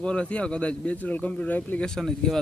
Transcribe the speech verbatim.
વર્ષ થયા, કદાચ બેચરલ કમ્પ્યુટર એપ્લિકેશન જ કહેવાય.